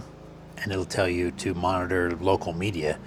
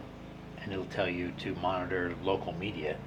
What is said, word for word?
and it'll tell you to monitor local media.